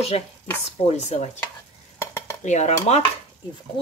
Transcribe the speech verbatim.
использовать. И аромат, и вкус.